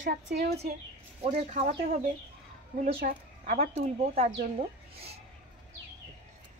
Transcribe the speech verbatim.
শাক চেয়েওছে, ওদের খাওয়াতে হবে মূলো শাক, আবার তুলবো তার জন্য।